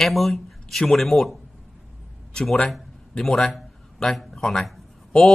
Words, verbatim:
Em ơi, trừ một đến một, trừ một đây, đến một đây, đây khoảng này.